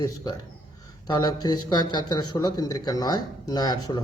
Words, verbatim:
three square, তাহলে three square চার চার ষোলো, তিন তিরিকা নয়, নয় আর ষোলো